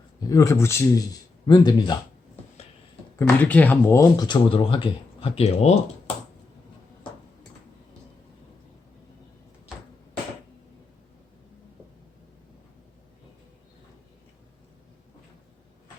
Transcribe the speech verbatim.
이렇게 붙이면 됩니다. 그럼 이렇게 한번 붙여보도록 하게, 할게요.